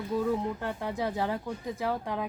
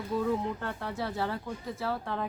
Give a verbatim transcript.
গরু মোটা তাজা যারা করতে চাও তারা